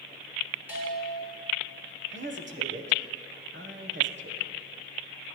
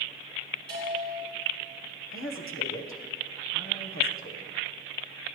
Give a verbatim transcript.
I hesitated. I hesitated.